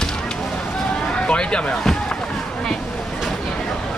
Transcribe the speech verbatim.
乖一点没有？